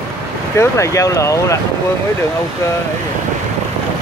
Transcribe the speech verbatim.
Trước là giao lộ Lạc Long Quân với đường Âu Cơ.